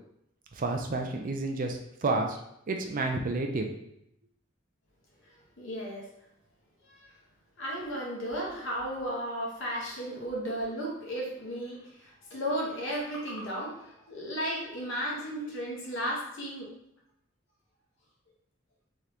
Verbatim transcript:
Fast fashion isn't just fast, it's manipulative. Yes, I wonder how uh, fashion would uh, look if we slowed everything down. Like, imagine trends lasting